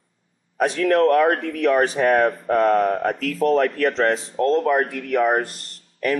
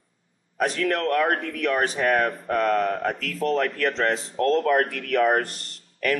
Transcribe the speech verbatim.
As you know, our D V Rs have uh, a default I P address. All of our D V Rs and